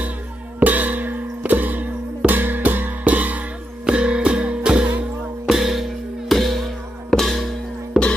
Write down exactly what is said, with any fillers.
(no speech)